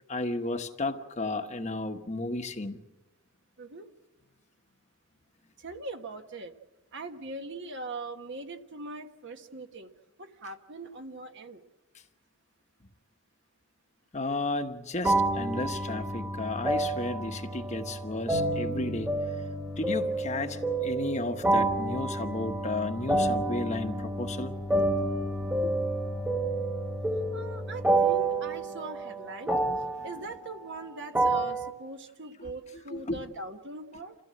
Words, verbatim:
I was stuck uh, in a movie scene. Mm-hmm. Tell me about it. I barely uh, made it to my first meeting. What happened on your end? Uh, just endless traffic. Uh, I swear the city gets worse every day. Did you catch any of that news about uh, new subway line proposal? Uh, I think I saw a headline. Is that the one that's uh, supposed to go through the downtown core?